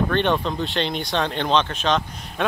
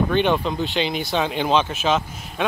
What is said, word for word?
Burrito from Boucher Nissan in Waukesha. And